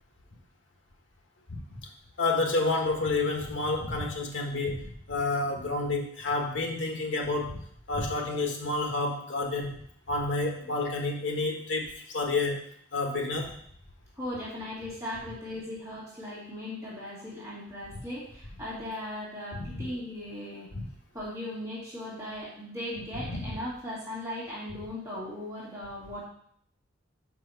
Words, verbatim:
Uh, that's a wonderful. Even small connections can be uh, grounding. Have been thinking about uh, starting a small herb garden on my balcony. Any tips for a uh, beginner? Oh, definitely start with the easy herbs like mint, basil, and parsley. Uh, they are uh, pretty uh, forgiving. Make sure that they get enough uh, sunlight and don't uh, over the water.